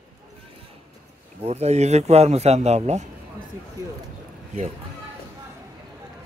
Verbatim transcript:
Burada yüzük var mı sende abla? Yüzük yok. Yok.